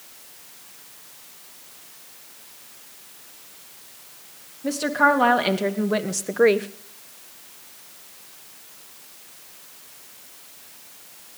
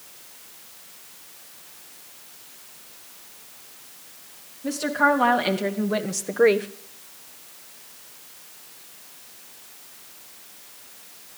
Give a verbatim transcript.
Mister Carlyle entered and witnessed the grief.